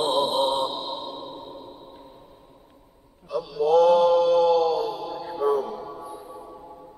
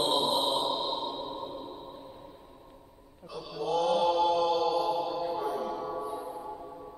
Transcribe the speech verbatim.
الله